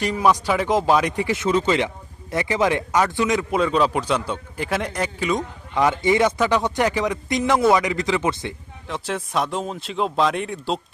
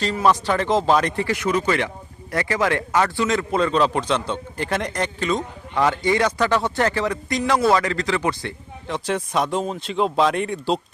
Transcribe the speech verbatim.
Team মাস্টারেকেও বাড়ি থেকে শুরু কইরা একেবারে আটজনের পোলের গোড়া পর্যন্ত এখানে এক কিলো। আর এই রাস্তাটা হচ্ছে একেবারে তিন নং ওয়ার্ডের ভিতরে পড়ছে। এটা হচ্ছে সাদু মুন্সিগো বাড়ির দক্ষিণ